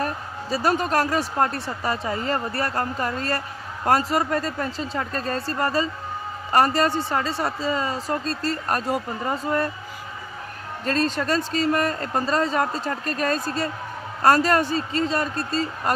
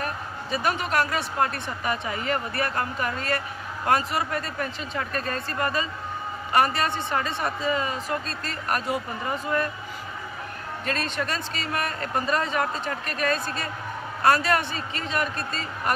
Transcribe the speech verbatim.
ਜਦੋਂ ਤੋਂ ਕਾਂਗਰਸ ਪਾਰਟੀ ਸੱਤਾ 'ਚ ਆਈ ਹੈ ਵਧੀਆ ਕੰਮ ਕਰ ਰਹੀ ਹੈ। पाँच सौ रुपये की पेंशन छड़ के गए सी बादल, आंदे असीं साढ़े सत्त सौ की थी, अज वो पंद्रह सौ है। जिहड़ी शगन स्कीम है ये पंद्रह हज़ार तो छड़ के गए थे, आंदे असीं इक्की हज़ार की।